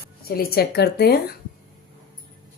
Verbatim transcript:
चलिए चेक करते हैं।